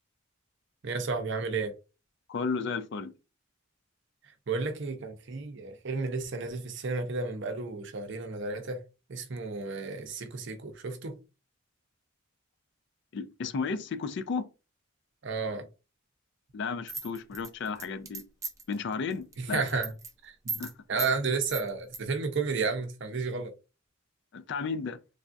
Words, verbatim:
ايه يا صاحبي عامل ايه؟ كله زي الفل. بقول لك ايه، كان في فيلم لسه نازل في السينما كده من بقاله شهرين ولا ثلاثة، اسمه آه، سيكو سيكو، شفته؟ ال- اسمه ايه؟ سيكو سيكو؟ اه. لا ما شفتوش، ما شفتش انا الحاجات دي من شهرين، لا. انا عندي لسه. ده فيلم كوميدي يا عم، ما تفهمنيش غلط. بتاع مين ده؟